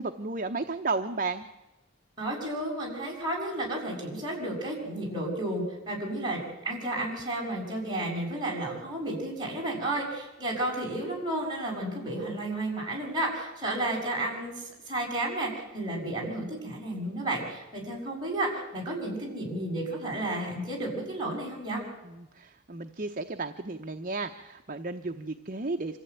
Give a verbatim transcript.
vật nuôi ở mấy tháng đầu không bạn? Có chứ, mình thấy khó nhất là có thể kiểm soát được cái nhiệt độ chuồng và cũng như là ăn cho ăn sao mà cho gà này với lại lợn không có bị tiêu chảy đó bạn ơi. Gà con thì yếu lắm luôn nên là mình cứ bị loay hoay mãi luôn đó. Sợ là cho ăn s- sai cám nè thì là bị ảnh hưởng tới cả đàn luôn đó bạn. Vậy theo không biết á, bạn có những kinh nghiệm gì để có thể là hạn chế được mấy cái lỗi này không vậy? Ừm, mình chia sẻ cho bạn kinh nghiệm này nha. Bạn nên dùng nhiệt kế để